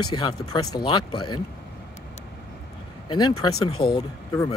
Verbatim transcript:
You have to press the lock button and then press and hold the remote.